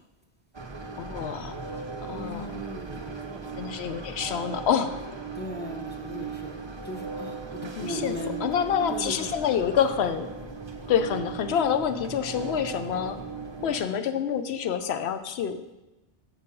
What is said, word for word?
哇，哦，真的是有点烧脑。对啊，所以是就是啊，无线索啊，那那那其实现在有一个很对很很重要的问题，就是为什么为什么这个目击者想要去